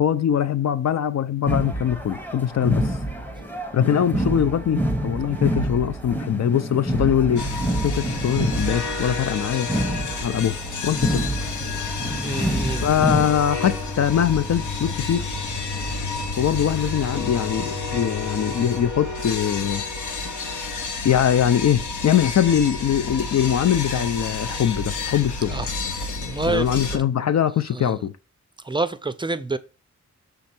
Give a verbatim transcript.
فاضي، ولا احب اقعد بلعب، ولا احب اقعد اعمل الكلام ده كله، احب اشتغل بس. لكن اول ما الشغل يضغطني، طب والله كده كده شغلانه اصلا ما بحبهاش. بص بقى الشيطان يقول لي كده كده الشغلانه ما بحبهاش ولا فارقه معايا، على ابوها وامشي كده. فحتى مهما كانت فلوس كتير، فبرضه الواحد لازم يعدي يعني يعني يحط يع- يعني ايه، يعمل حساب لل- لل- للمعامل بتاع الحب ده، حب الشغل. اه يعني والله انا عندي شغف فك... بحاجه اخش فيها على مم. طول. والله فكرتني